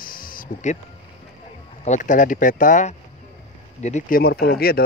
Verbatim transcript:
bukit. Kalau kita lihat di peta, jadi geomorfologi adalah